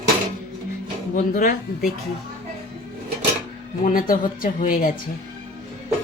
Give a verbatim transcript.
বন্ধুরা দেখি, মনে তো হচ্ছে হয়ে গেছে।